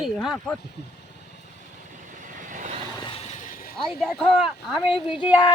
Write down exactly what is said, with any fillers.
হ্যাঁ কত এই দেখো আমি ভিডিও